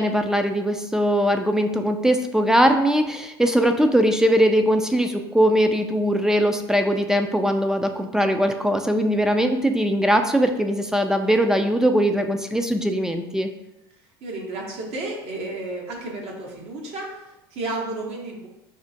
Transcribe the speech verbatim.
parlare di questo argomento con te, sfogarmi e soprattutto ricevere dei consigli su come ridurre lo spreco di tempo quando vado a comprare qualcosa. Quindi veramente ti ringrazio perché mi sei stata davvero d'aiuto con i tuoi consigli e suggerimenti. Io ringrazio te, eh, anche per la tua fiducia, ti auguro quindi